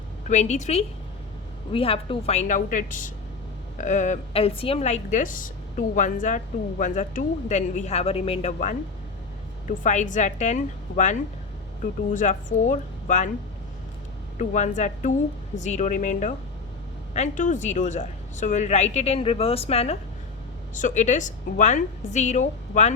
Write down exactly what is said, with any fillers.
twenty-three. We have to find out its uh, L C M like this. two ones are two ones are two, then we have a remainder one. two fives are ten, one. two twos are four, one. two ones are two, zero remainder, and two zeros are. So we'll write it in reverse manner. So it is one zero one